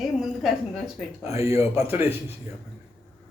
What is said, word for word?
ముందు కాసిన రోజు పెట్టుకో. అయ్యో పచ్చడి వేసేసి